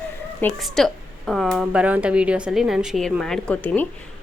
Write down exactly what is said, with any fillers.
Next ಬರೋವಂಥ ವೀಡಿಯೋಸಲ್ಲಿ ನಾನು share ಮಾಡ್ಕೋತೀನಿ.